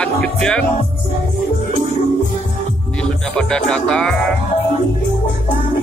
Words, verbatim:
Kemudian ini sudah pada datang.